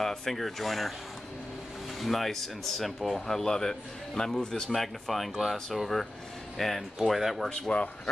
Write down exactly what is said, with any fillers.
Uh, finger joiner, nice and simple. I love it. And I move this magnifying glass over, and boy, that works well.